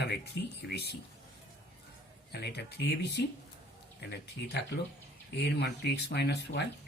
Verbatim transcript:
হবে three ABC, তাহলে এটা থ্রি এবিসি, তাহলে থ্রি থাকলো, এর মান টু এক্স মাইনাস ওয়াই